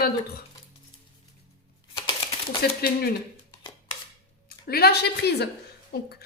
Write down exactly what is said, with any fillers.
d'autre pour cette pleine lune. Le lâcher prise. Donc,